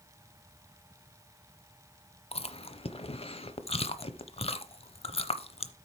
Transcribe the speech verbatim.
(no speech)